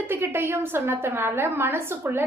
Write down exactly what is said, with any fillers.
கிட்டையும் சொன்னதுனால மனசுக்குள்ள